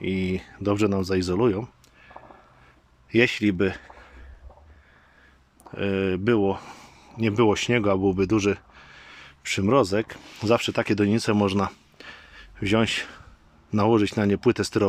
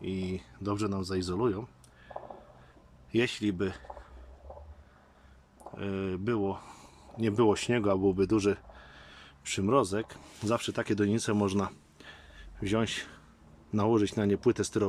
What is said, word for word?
i dobrze nam zaizolują. Jeśli by było, nie było śniegu, a byłby duży przymrozek, zawsze takie donice można wziąć, nałożyć na nie płytę styropianu